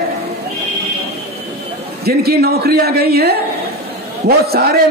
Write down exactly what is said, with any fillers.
जिनकी नौकरियां गई हैं वो सारे